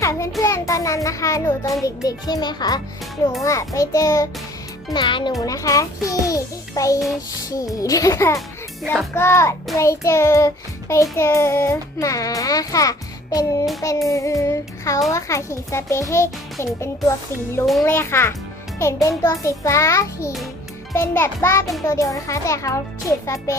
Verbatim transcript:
ค่ะเพื่อนๆตอนนั้นนะคะหนูตอนเด็กๆใช่ไหมคะหนูอ่ะไปเจอหมาหนูนะคะที่ไปฉี่นะคะแล้วก็ไปเจอไปเจอหมาค่ะเป็นเป็นเขาอะค่ะฉีดสเปรย์ให้เห็นเป็นตัวสีลุ้งเลยค่ะเห็นเป็นตัวสีฟ้าฉีดเป็นแบบบ้าเป็นตัวเดียวนะคะแต่เขาฉีดสเปรย์